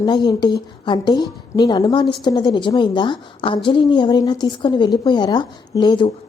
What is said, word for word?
అన్నా ఏంటి అంటే నేను అనుమానిస్తున్నది నిజమైందా? అంజలిని ఎవరైనా తీసుకొని వెళ్ళిపోయారా? లేదు,